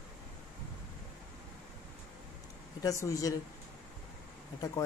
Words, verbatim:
এটা সুইচের একটা